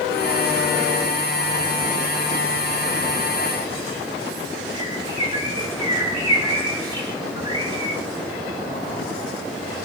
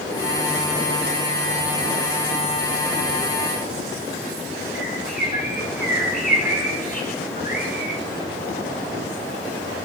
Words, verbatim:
(no speech)